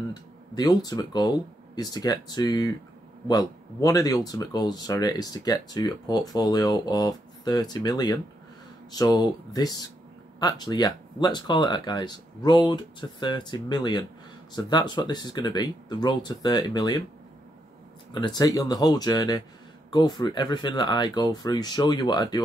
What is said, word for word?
And the ultimate goal is to get to, well, one of the ultimate goals, sorry, is to get to a portfolio of thirty million. So this, actually, yeah, let's call it that, guys. Road to thirty million. So that's what this is going to be, the road to thirty million. I'm going to take you on the whole journey, go through everything that I go through, show you what I do